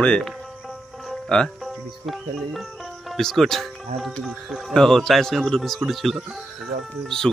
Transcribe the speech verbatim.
biscuit খেলে biscuit হ্যাঁ দুটো বিস্কুট ও চায়ের সঙ্গে দুটো বিস্কুট ছিল